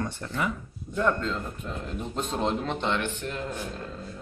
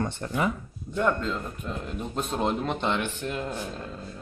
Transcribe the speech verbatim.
Ar ne? Be abejo, daug pasirodymų tarėsi